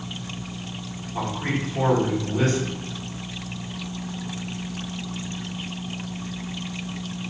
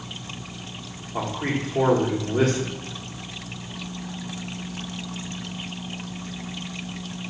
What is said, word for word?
I'll creep forward and listen.